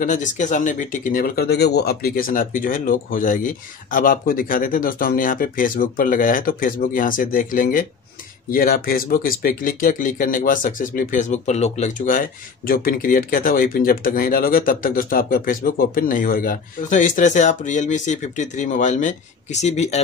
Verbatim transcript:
करना, जिसके सामने भी टिक इनेबल कर दोगे वो एप्लीकेशन आपकी जो है लॉक हो जाएगी। अब आपको दिखा देते हैं दोस्तों, हमने यहाँ पे फेसबुक पर लगाया है तो फेसबुक यहाँ से देख लेंगे। ये रहा फेसबुक, इस पर क्लिक किया, क्लिक करने के बाद सक्सेसफुली फेसबुक पर लॉक लग चुका है। जो पिन क्रिएट किया था वही पिन जब तक नहीं डालोगे तब तक दोस्तों आपका फेसबुक ओपन नहीं होगा। दोस्तों इस तरह से आप Realme C fifty three mobile में किसी भी ऐप